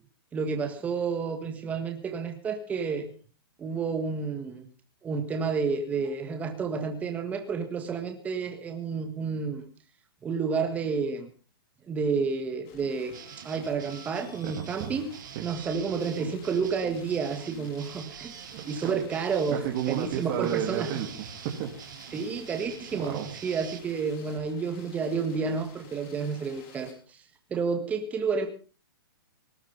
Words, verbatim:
Lo que pasó principalmente con esto es que hubo un, un tema de, de gastos bastante enormes. Por ejemplo, solamente un, un, un lugar de, de, de ay, para acampar, un camping, nos salió como treinta y cinco lucas el día, así como, y súper caro, carísimo por persona. Sí, carísimo, wow. Sí, así que bueno, ahí yo me quedaría un día, ¿no? Porque la última vez me salió muy caro. Pero, ¿qué, qué lugares